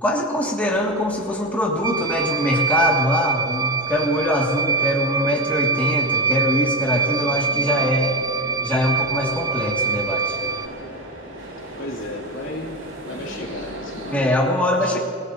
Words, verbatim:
quase considerando como se fosse um produto, né, de um mercado. Ah, quero um olho azul, quero um metro e oitenta, quero isso, quero aquilo. Eu acho que já é, já é um pouco mais complexo o debate. Pois é, vai, vai chegar. É, alguma hora vai chegar.